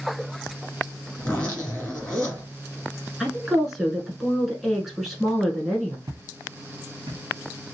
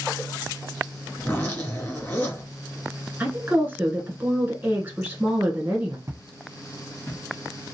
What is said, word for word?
I think also that the boiled eggs were smaller than any of them.